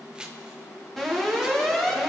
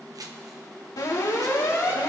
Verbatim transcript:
(no speech)